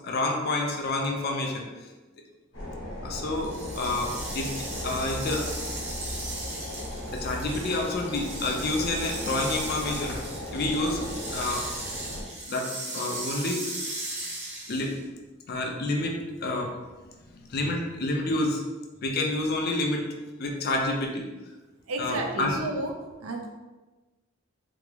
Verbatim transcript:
wrong points, wrong information. So uh, it uh, it uh, the ChatGPT also de- uh, gives an uh, wrong information. We use uh, that uh, only lim- uh, limit uh, limit limit use. We can use only limit with ChatGPT. Uh, Exactly. and So, uh,